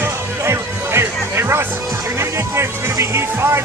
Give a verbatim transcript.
Hey, hey, hey, Russ, your new nickname's gonna be E five.